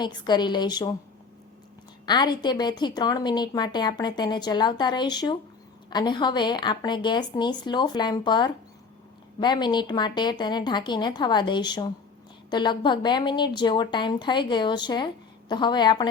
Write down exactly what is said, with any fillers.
Mix કરી લઈશું। આ રીતે બે થી ત્રણ મિનિટ માટે આપણે તેને ચલાવતા રહીશું અને હવે આપણે ગેસની સ્લો ફ્લેમ પર બે મિનિટ માટે તેને ઢાંકીને થવા દઈશું। તો લગભગ બે મિનિટ જેવો ટાઈમ થઈ ગયો છે। તો હવે આપણે